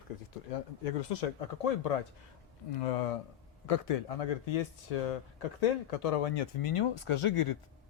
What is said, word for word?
Я, я говорю, слушай, а какой брать э, коктейль? Она говорит, есть э, коктейль, которого нет в меню, скажи, говорит,